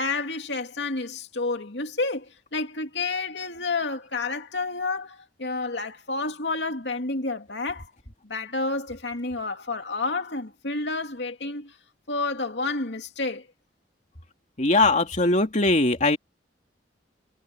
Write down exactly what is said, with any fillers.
every session is story. You see, like cricket is a character here. Yeah, like fast bowlers bending their backs, batters defending or- for hours, and fielders waiting for the one mistake. Yeah, absolutely. I